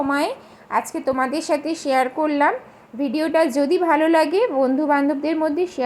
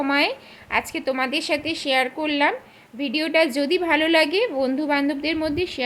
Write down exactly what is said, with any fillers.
সময় আজকে তোমাদের সাথে শেয়ার করলাম। ভিডিওটা যদি ভালো লাগে বন্ধু বান্ধবদের মধ্যে শেয়ার